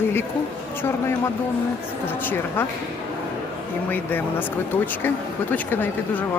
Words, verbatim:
Ліліку чорної Мадонни, це теж черга. І ми йдемо, у нас квиточки. Квиточки знайти дуже важко.